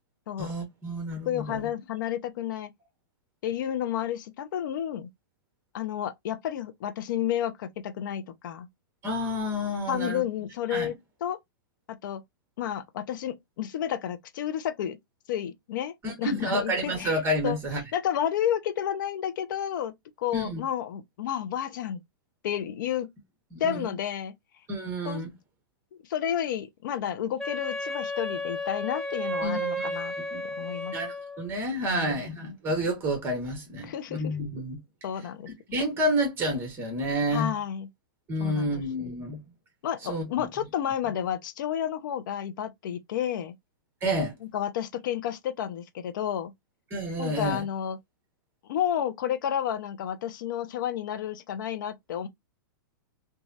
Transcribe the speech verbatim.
そああ、う。なる職業はほど。離れたくないっていうのもあるし、多分、あの、やっぱり私に迷惑かけたくないとか、ああ、なるほどね。半分、それはい。と、あと、まあ、私、娘だから口うるさくついね、なんうん、か言って、わかります、わかりそう、ます。はい。なんか悪いわけではないんだけど、こう、うん。まあ、まあ、おばあちゃんって言っちゃうのうん。で、そう、うん。それより、まだ動けるうちは一人でいたいなっていうのはあるのかなって思います。なるほどね。はい。はい。よくわかりますね。うん。そうなんですよ。喧嘩になっちゃうんですよね。はい。うそうなんです。ん。まあ、そう。もうちょっと前までは父親の方が威張っていて、ええ。なんか私と喧嘩してたんですけれど、ええ、なんかあええ、ええ。の、もうこれからはなんか私の世話になるしかないなってお